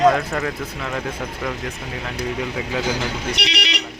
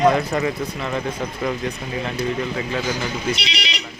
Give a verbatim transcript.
మొదటిసారిగా చూస్తున్నారైతే సబ్స్క్రైబ్ చేసుకోండి. ఇలాంటి వీడియోలు రెగ్యులర్గా నోటిఫికేషన్